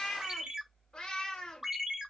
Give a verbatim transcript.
(no speech)